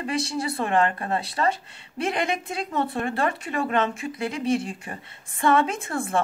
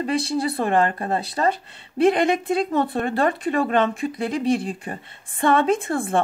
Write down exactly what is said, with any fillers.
Beşinci soru arkadaşlar. Bir elektrik motoru dört kilogram kütleli bir yükü sabit hızla